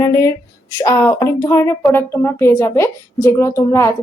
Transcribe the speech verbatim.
অনেক ধরনের প্রোডাক্ট তোমরা পেয়ে যাবে যেগুলো তোমরা